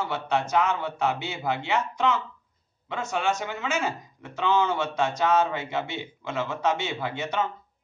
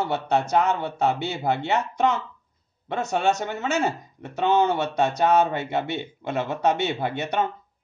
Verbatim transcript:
વત્તા ચાર વત્તા બે ભાગ્યા ત્રણ બરાબર સદા સેમ જ મળે ને એટલે ત્રણ વત્તા ચાર ભાગ્યા બે એટલે વત્તા બે ભાગ્યા ત્રણ